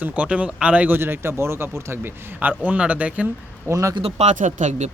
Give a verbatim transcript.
Cotton এবং আড়াই গজের একটা বড় কাপড় থাকবে। আর ওড়নাটা দেখেন, ওড়না কিন্তু পাঁচ হাত থাকবে,